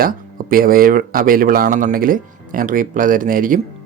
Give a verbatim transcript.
O P available ആണെന്നുണ്ടെങ്കിൽ ഞാൻ reply തരുന്നതായിരിക്കും.